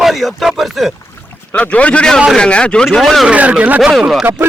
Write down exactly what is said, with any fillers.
எத்தனை பெருசு ஜோடி ஜோடியா இருக்காங்க. ஜோடி ஜோடியா இருக்கு. எல்லாம் கப்பல்